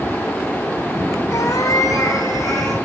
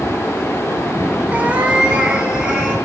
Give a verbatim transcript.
(no speech)